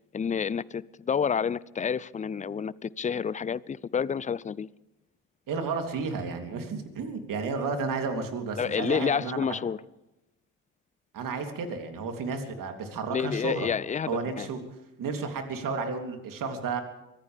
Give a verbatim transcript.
ان انك تدور على انك تتعرف وإن وانك تتشهر والحاجات دي، خد بالك ده مش هدف نبيل. ايه الغلط فيها يعني؟ يعني ايه الغلط؟ انا عايز ابقى مشهور طب بس مش عايز ليه ليه احس عايز ان انا تكون بعمل. مشهور؟ انا عايز كده يعني. هو في ناس بتبقى ليه, بتحركها ليه يعني الشهرة. ايه هو هدف يعني؟ نفسه نفسه حد يشاور عليه يقول الشخص ده